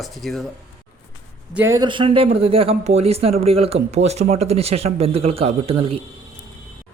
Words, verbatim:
Arrest ചെയ്തത്. ജയകൃഷ്ണന്റെ മൃതദേഹം police നടപടികൾക്കും പോസ്റ്റ്മോർട്ടത്തിനു ശേഷം ബന്ധുക്കൾക്ക് വിട്ടു നൽകി.